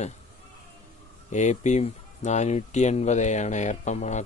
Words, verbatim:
A P നാനൂറ്റി എൺപത് ആണ് എയർ പമ്പ്